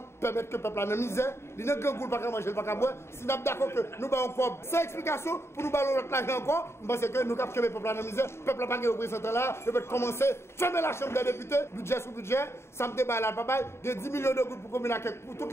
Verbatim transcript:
permettre que le peuple a une misère, il n'a pas de manger, pas de boire. Si nous sommes d'accord que nous avons encore cinq explications pour nous ballonner notre argent encore, parce que nous avons que le peuple a une misère, le peuple n'a pas de représentant là, il peut commencer à fermer la chambre des députés, budget sous budget, ça me débat là, papa, de dix millions de gouttes pour commune à pour tout